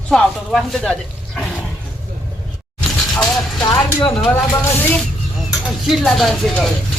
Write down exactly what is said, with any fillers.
શું આવતો તો વાસણ તો દાદે હવે ચાર દિવસ નવા લાવવાના છે અને શીટ લાવવાના છે.